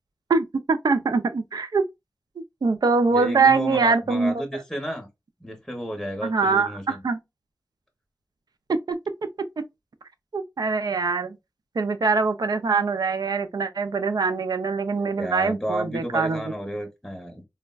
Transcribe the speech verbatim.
तो एक बोलता दिन है वो कि मंगा यार तुम मंगा दो जिससे ना जिससे वो हो जाएगा उसको लूज हाँ। मोशन। अरे यार, फिर बेचारा वो परेशान हो जाएगा यार, इतना भी परेशान नहीं करना, लेकिन तो मेरी क्या है, लाइफ तो आप बहुत भी तो बेकार हो परेशान गई। हो रहे हो इतना यार।